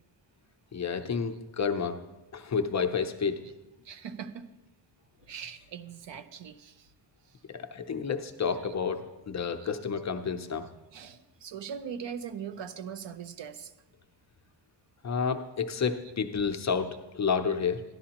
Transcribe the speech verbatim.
Yeah, I think karma with Wi-Fi speed. Exactly. Yeah, I think let's talk about the customer complaints now. Social media is a new customer service desk. Uh, except people shout louder here.